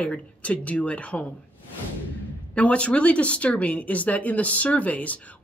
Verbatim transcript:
to do at home. Now, what's really disturbing is that in the surveys,